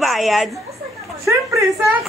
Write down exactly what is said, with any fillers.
Bayad. Siyempre, sa